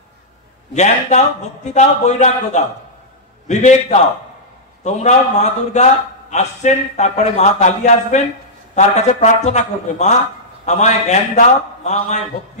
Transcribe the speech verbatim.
জ্ঞান দাও, ভক্তি দাও, বৈরাগ্য দাও, বিবেক দাও। তোমরাও মা দুর্গা আসছেন, তারপরে মা কালী আসবেন, তার কাছে প্রার্থনা করবে, মা আমায় জ্ঞান দাও, মা আমায় ভক্তি